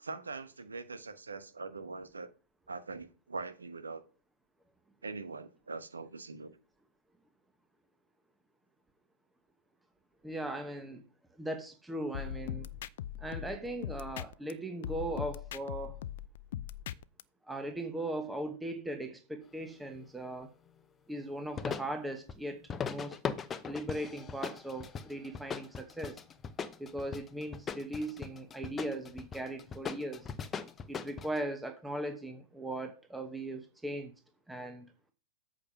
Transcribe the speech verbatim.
Sometimes the greatest success are the ones that happen quietly without anyone else noticing them. Yeah, I mean, that's true. I mean, and I think uh, letting go of uh, uh, letting go of outdated expectations uh, is one of the hardest yet most liberating parts of redefining success, because it means releasing ideas we carried for years. It requires acknowledging what uh, we have changed and